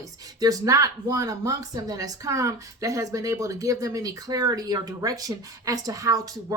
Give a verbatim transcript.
There's not one amongst them that has come that has been able to give them any clarity or direction as to how to work.